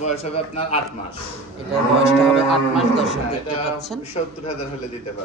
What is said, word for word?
বয়স হবে আপনার আট মাস। এটা বয়সটা হবে আট মাস। দর্শক দেখতে পাচ্ছেন সত্তর হাজার হলে দিতে পারবেন।